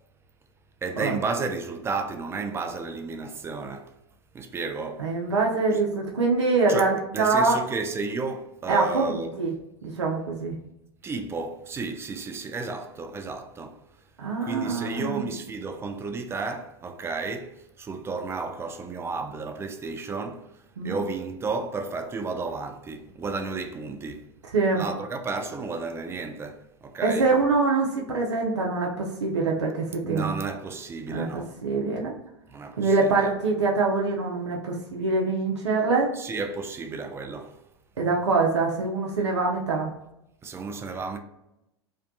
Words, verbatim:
Ed è in base ai risultati, non è in base all'eliminazione. Mi spiego? È in base ai risultati, quindi in cioè, realtà... Nel senso che se io... È a punti, uh, diciamo così. Tipo, sì, sì, sì, sì, esatto, esatto. Ah. Quindi se io mi sfido contro di te, ok, sul torneo che ho sul mio hub della PlayStation, mm. e ho vinto, perfetto, io vado avanti, guadagno dei punti. Sì. L'altro che ha perso non guadagna niente. Okay. E se uno non si presenta non è possibile perché siete... No, non è possibile, non è no. possibile. Non è possibile. Quindi le partite a tavolino non è possibile vincerle? Sì, è possibile quello. E da cosa? Se uno se ne va a metà? Se uno se ne va a metà?